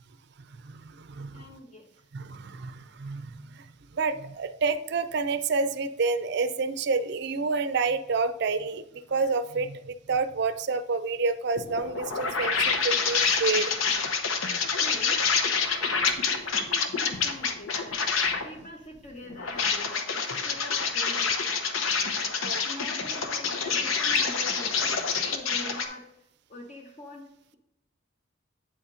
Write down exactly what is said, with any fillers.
But tech connects us with an essential. You and I talk daily because of it. Without WhatsApp or video calls, long distance friendship will lose shade. People sit together and laugh, share stories, but nowadays social media has replaced the real what is phone